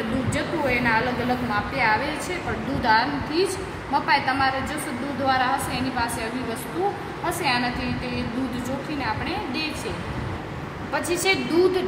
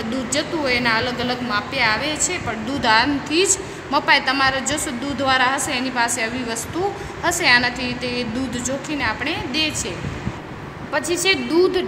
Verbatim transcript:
दूध जतुं होय एना अलग अलग मापे आवे छे, पण दूध आमथी ज मपाय। तमारे जशो दूधवाळा हशे एनी पासे आवी वस्तु हशे, आनाथी ते दूध ચોખીને આપણે દે છે। પછી છે दूध